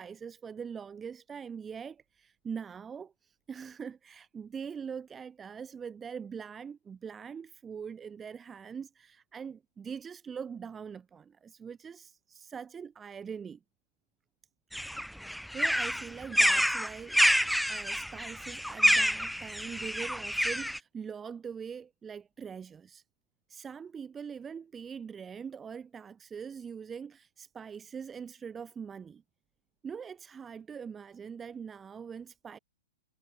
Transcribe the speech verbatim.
spices for the longest time, yet now they look at us with their bland bland food in their hands, and they just look down upon us, which is such an irony. You know, I feel like that's why uh, spices at that time, they were often locked away like treasures. Some people even paid rent or taxes using spices instead of money. No, it's hard to imagine that now when spices